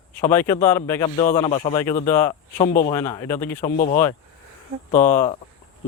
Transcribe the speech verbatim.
সবাইকে তো আর ব্যাকআপ দেওয়া যায় না বা সবাইকে তো দেওয়া সম্ভব হয় না, এটাতে কি সম্ভব হয়? তো